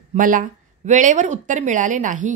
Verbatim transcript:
मला वेळेवर उत्तर मिळाले नाही.